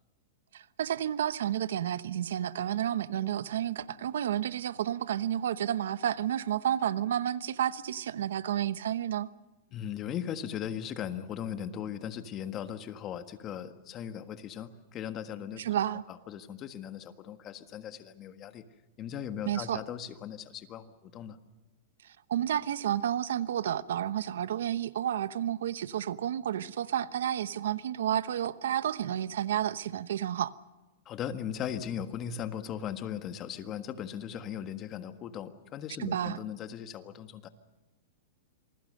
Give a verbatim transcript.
那在定目标墙这个点呢，还挺新鲜的，感觉能让每个人都有参与感。如果有人对这些活动不感兴趣或者觉得麻烦，有没有什么方法能够慢慢激发积极性，让大家更愿意参与呢？嗯，有人一开始觉得仪式感活动有点多余，但是体验到乐趣后啊，这个参与感会提升，可以让大家轮流提是吧？出想法，或者从最简单的小活动开始，参加起来没有压力。你们家有没有大家没错，都喜欢的小习惯或活动呢？我们家挺喜欢饭后散步的，老人和小孩都愿意。偶尔周末会一起做手工或者是做饭，大家也喜欢拼图啊、桌游，大家都挺乐意参加的，气氛非常好。好的，你们家已经有固定散步、做饭、桌游等小习惯，这本身就是很有连接感的互动。关键是每个人都是吧？能在这些小活动中打